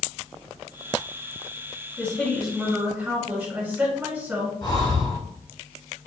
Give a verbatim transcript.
This hideous murder accomplished, I set myself